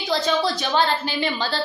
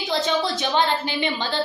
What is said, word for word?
त्वचा को जवा रखने में मदद